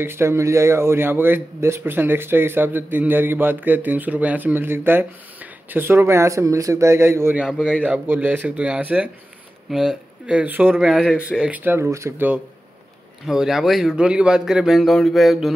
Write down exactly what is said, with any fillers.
Extra मिल जाएगा। और यहाँ पर गाइस दस परसेंट एक्स्ट्रा के हिसाब से तीन हज़ार की बात करें तीन सौ रुपये यहाँ से मिल सकता है, छः सौ रुपये यहाँ से मिल सकता है गाइस। और यहाँ पर गाइस आपको ले सकते हो यहाँ से सौ रुपये यहाँ से एक्स्ट्रा लूट सकते हो। और यहाँ पर विड्रॉल की बात करें बैंक अकाउंट पे दोनों